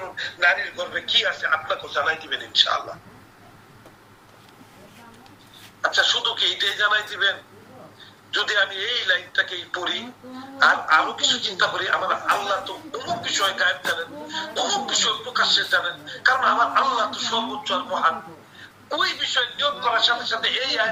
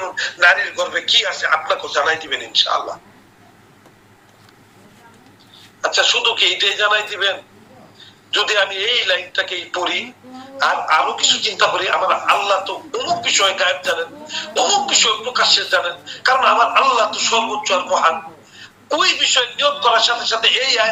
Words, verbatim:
নারীর গর্ভে কি আছে আপনাকে জানাই দিবেন ইনশাআল্লাহ। আচ্ছা, শুধু কি এইটাই জানাই দিবেন? যদি আমি এই লাইনটাকে পড়ি আর আরো কিছু চিন্তা করি, আমার আল্লাহ তো অমুক বিষয়ে গায়েব জানেন, অমুক বিষয়ে প্রকাশ্যে জানেন, কারণ আমার আল্লাহ তো সর্বোচ্চ আর মহান। ওই বিষয়ে নিয়োগ করার সাথে সাথে এই